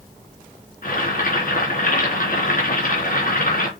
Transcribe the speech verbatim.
(no speech)